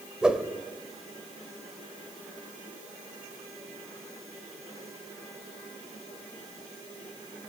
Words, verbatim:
(no speech)